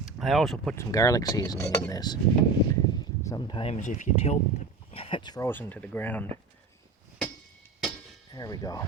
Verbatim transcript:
I also put some garlic seasoning in this. Sometimes if you tilt, it's frozen to the ground. There we go.